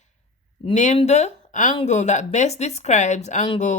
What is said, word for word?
Name the angle that best describes angle